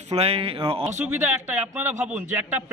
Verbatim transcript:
fly uh, অসুবিধা একটাই, আপনারা ভাবুন যে একটা